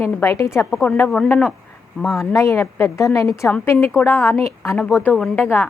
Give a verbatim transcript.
నేను బయటికి చెప్పకుండా ఉండను, మా అన్నయ్య పెద్ద అన్నయ్యని చంపింది కూడా అని అనబోతూ ఉండగా